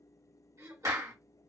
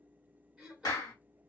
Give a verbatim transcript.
(no speech)